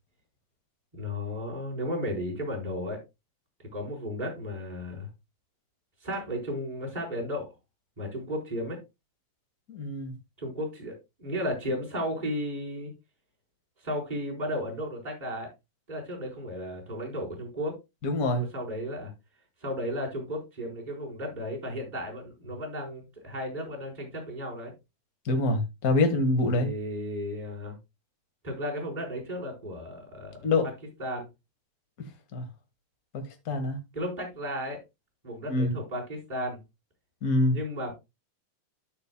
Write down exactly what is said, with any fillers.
Nó nếu mà mày để ý trên bản đồ ấy thì có một vùng đất mà sát với Trung nó sát với Ấn Độ mà Trung Quốc chiếm ấy. Ừ. Trung Quốc chỉ, nghĩa là chiếm sau khi sau khi bắt đầu Ấn Độ nó tách ra ấy. Tức là trước đấy không phải là thuộc lãnh thổ của Trung Quốc. Đúng rồi. Sau đấy là sau đấy là Trung Quốc chiếm đến cái vùng đất đấy và hiện tại vẫn nó vẫn đang hai nước vẫn đang tranh chấp với nhau đấy. Đúng rồi, tao biết vụ đấy. Thì uh, thực ra cái vùng đất đấy trước là của uh, Pakistan. À, Pakistan á? Cái lúc tách ra ấy, vùng đất ừ. đấy thuộc Pakistan. Ừ. Nhưng mà